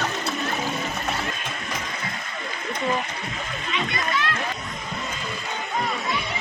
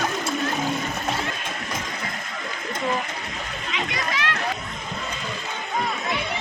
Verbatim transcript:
Ito.